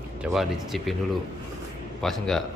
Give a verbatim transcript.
Coba dicicipin dulu, pas enggak?